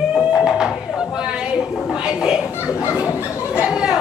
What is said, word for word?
Why? Why? Hello.